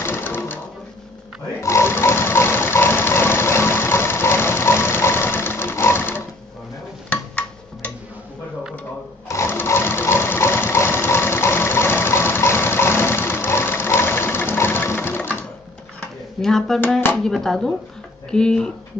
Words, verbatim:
यहाँ पर मैं ये बता दूं कि